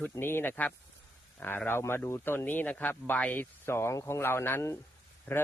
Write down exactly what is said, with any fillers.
ชุดนี้นะครับเรามาดูต้นนี้นะครับใบสองของเรานั้น